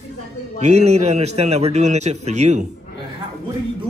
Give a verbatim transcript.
You need to understand that we're doing this shit for you. Uh, how, what are you doing?